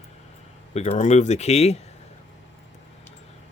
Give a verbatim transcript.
We can remove the key.